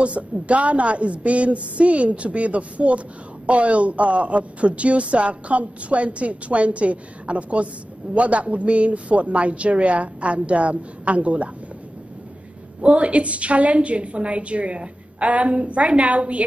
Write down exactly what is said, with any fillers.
Ghana is being seen to be the fourth oil uh, producer come twenty twenty, and of course what that would mean for Nigeria and um, Angola. Well, it's challenging for Nigeria. Um, right now we